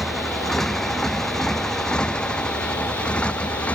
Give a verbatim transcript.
(no speech)